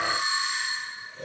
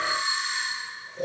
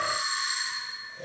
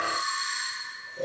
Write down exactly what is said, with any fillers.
(no speech)